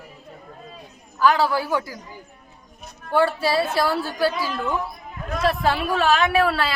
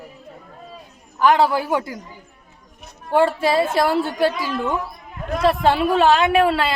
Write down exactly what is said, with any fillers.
ఆడపోయి కొట్టిండు. కొడితే సెవెన్ చూపెట్టిండు. ఇంకా సనుగులు ఆడనే ఉన్నాయి.